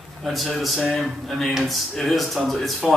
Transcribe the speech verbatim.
I'd say the same. I mean, it's it is tons of, it's fun.